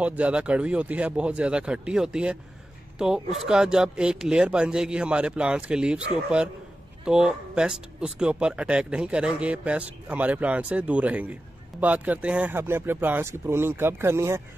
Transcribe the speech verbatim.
बहुत ज़्यादा कड़वी होती है, बहुत ज़्यादा खट्टी होती है। तो उसका जब एक लेयर बन जाएगी हमारे प्लांट्स के लीव्स के ऊपर, तो पेस्ट उसके ऊपर अटैक नहीं करेंगे, पेस्ट हमारे प्लांट से दूर रहेंगे। बात करते हैं हमने अपने प्लांट्स की प्रूनिंग कब करनी है।